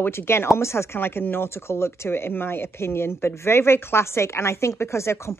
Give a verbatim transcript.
which again almost has kind of like a nautical look to it in my opinion, but very, very classic. And I think because they're